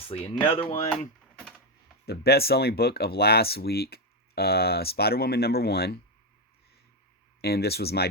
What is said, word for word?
Another one. The best-selling book of last week, uh, Spider-Woman number one. And this was my